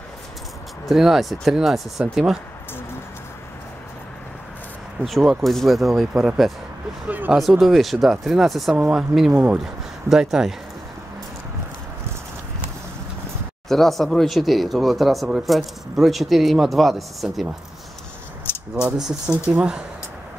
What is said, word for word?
тринадцять, тринадцять сантима. Чувак изгледовий парапет. А сюди вище, да, тринадцять самого мінімум воді. Дай тай. Тераса брой чотири, то була тераса брой п'ять. Брой чотири има двадцять сантима. двадцять сантима.